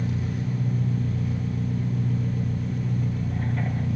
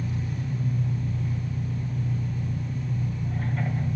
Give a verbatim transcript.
(no speech)